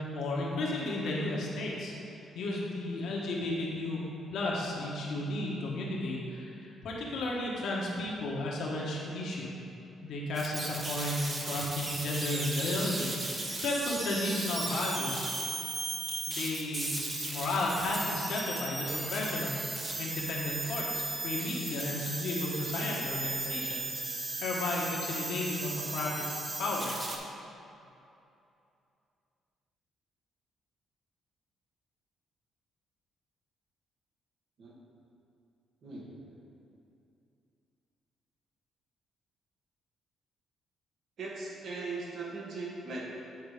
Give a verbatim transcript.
Therefore, increasingly the U S states use the L G B T Q plus H U D community, particularly trans people, as a wedge issue. They cast as a foreign corrupting gender ideology that traditional values. The moral hazards justify the suppression of independent courts, free media, and civil society organizations, thereby facilitating autocratic power. Mm, mm, It's a strategic method.